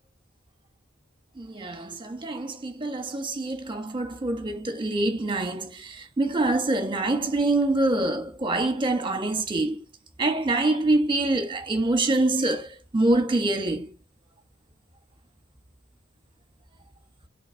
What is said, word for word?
Yeah, sometimes people associate comfort food with late nights because uh, nights bring uh, quiet and honesty. At night, we feel emotions uh, more clearly.